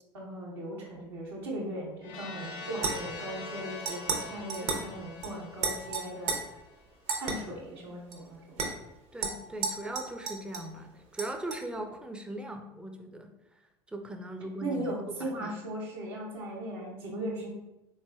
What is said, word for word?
呃，流程，就比如说这个月你这个杠铃做好点高阶的基础，下个月杠铃做高阶的汗水什么什么什么。对对，主要就是这样吧，主要就是要控制量，我觉得，就可能如果你那你有计划说是要在未来几个月之